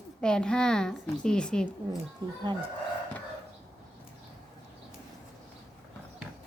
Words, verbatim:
แปดห้าสี่สิบโอ้สี่พัน